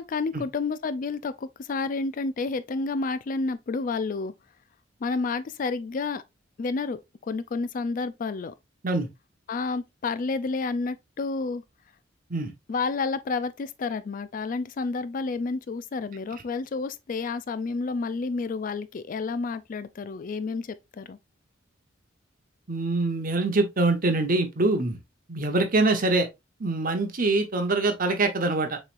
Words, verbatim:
కానీ హ్మ్. కుటుంబ సభ్యులతో ఒక్కొక్కసారేంటంటే హితంగా మాట్లాడినప్పుడు వాళ్ళు మన మాట సరిగ్గా వినరు కొన్ని కొన్ని సందర్భాల్లో. అవును. ఆ! పర్లేదులే అన్నట్టు హ్మ్. వాళ్ళలా ప్రవర్తిస్తారనమాట. అలాంటి సందర్భాలేమైనా చూసారా మీరు? ఒకవేళ చూస్తే ఆ సమయంలో మళ్ళీ మీరు వాళ్ళకి ఎలా మాట్లాడతారు? ఏమేం చెప్తారు? హ్మ్. ఎలా చెప్తామంటేనండి, ఇప్పుడు ఎవరికైనా సరే మంచి తొందరగా తలకెక్కదనమాట.